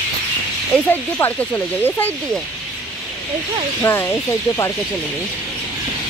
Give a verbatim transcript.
এই সাইড দিয়ে পার্কে চলে যাই, এই সাইড দিয়ে, হ্যাঁ এই সাইড দিয়ে পার্কে চলে যাই।